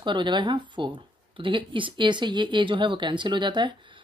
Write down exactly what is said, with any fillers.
Square हो जाएगा यहाँ फोर। तो देखिए इस ए से ये ए जो है वो कैंसिल हो जाता है